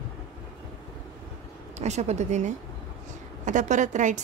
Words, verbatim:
अशा पद्धतीने. आता परत राईट